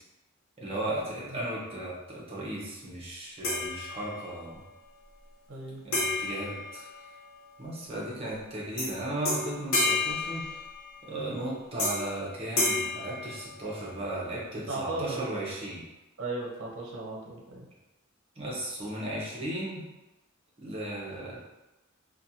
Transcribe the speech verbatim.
اللي هو ات- اتقالوا ت- ت- ترقيص، مش مش حركة ايوه. اتجاهات. بس بقى دي كانت جديدة. أنا بقى نطيت من تلتاشر، آه، نط على كام؟ ملعبتش ستاشر بقى، لعبت تسعتاشر تسعتاشر. وعشرين. ايوه تسعتاشر على طول، ايوه. بس ومن عشرين